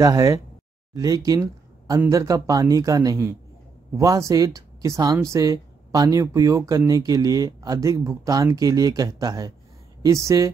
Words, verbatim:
है, लेकिन अंदर का पानी का नहीं। वह सेठ किसान से पानी उपयोग करने के लिए अधिक भुगतान के लिए कहता है। इससे